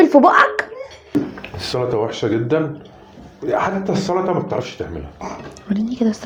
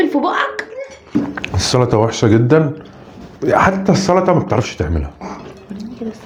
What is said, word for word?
في بقك. السلطه وحشه جدا، حتى السلطه ما بتعرفش تعملها. وريني كده.